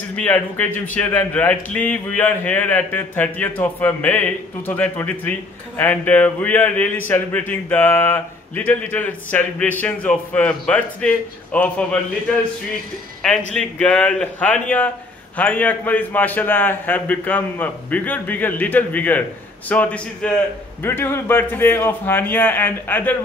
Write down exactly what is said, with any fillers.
This is me, Advocate Jamshed, and rightly we are here at thirtieth of May two thousand twenty-three, and uh, we are really celebrating the little little celebrations of uh, birthday of our little sweet angelic girl Hania. Hania Akmal is mashallah have become bigger, bigger, little bigger. So this is a beautiful birthday of Hania and other